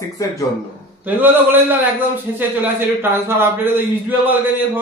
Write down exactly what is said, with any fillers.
Six এর জন্য। তো এগুলো তো বলে দিলাম, একদম শেষে চলে আসে একটু ট্রান্সফার আপডেট। ইস্ট বেঙ্গলকে নিয়ে